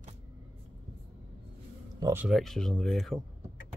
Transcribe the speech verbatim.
Lots of extras on the vehicle.